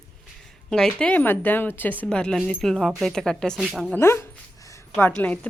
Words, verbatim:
ఇంకైతే మధ్యాహ్నం వచ్చేసి బర్రెలన్నిటిని లోపలైతే కట్టేసి ఉంటాం కదా, వాటిని అయితే